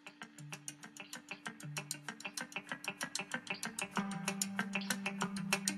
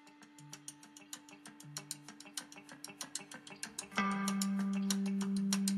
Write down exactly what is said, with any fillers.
(no speech)